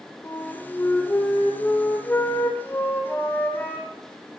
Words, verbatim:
(no speech)